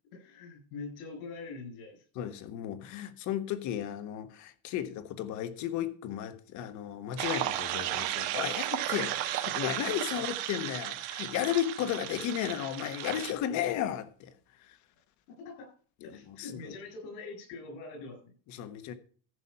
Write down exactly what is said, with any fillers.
めっちゃ怒られるんじゃないですか。そうですよ。もう、その時、あの、切れてた言葉は一語一句、ま、あの、間違えないといけないんですよ。おい、早く、お前何サボってんだよ。やるべきことができねえなら、お前やる気よくねえよって。いや、もうすごい。めちゃめちゃその H 君怒られてますね。そう、めちゃ